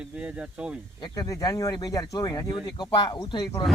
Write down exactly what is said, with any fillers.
બે હજાર ચોવીસ એકત્રીસ જાન્યુઆરી બે હજાર ચોવીસ હજી સુધી કપા ઉથઈ કરો